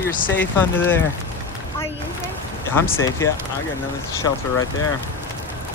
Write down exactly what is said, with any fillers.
You're safe under there. Are you safe? I'm safe, yeah. I got another shelter right there.